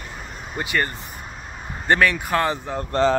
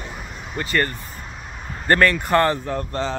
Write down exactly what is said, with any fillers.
which is the main cause of uh,